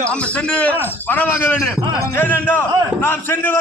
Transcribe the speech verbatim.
நம்ம சென்று வர வாங்க வேண்டும். ஏனென்றால் நாம் சென்று